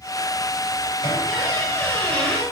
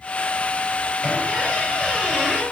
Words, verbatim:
(no speech)